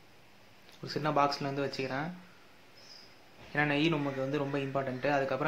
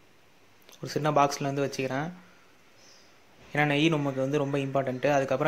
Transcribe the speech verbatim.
ஒரு சின்ன பாக்ஸில் வந்து வச்சுக்கிறேன். ஏன்னா நெய் நமக்கு வந்து ரொம்ப இம்பார்ட்டண்ட்டு. அதுக்கப்புறம்